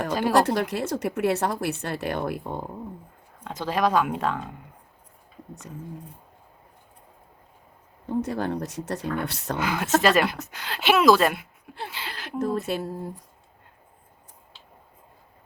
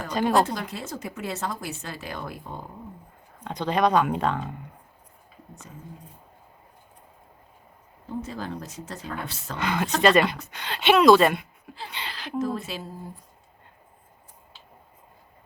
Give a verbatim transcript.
어 재미가 똑같은 걸 없어. 계속 되풀이해서 하고 있어야 돼요 이거. 아 저도 해 봐서 압니다. 이제 똥제거 하는 거 진짜 재미없어. 진짜 재미없어. 핵노잼. 핵노잼.